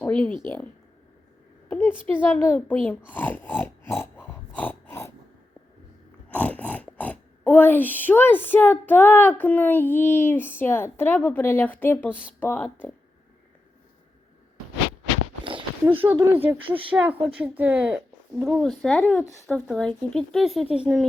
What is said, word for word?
Олів'є. В принципі, зараз поїм. Ой, щось я так наївся. Треба прилягти поспати. Ну що, друзі, якщо ще хочете другу серію, то ставте лайки, підписуйтесь на мій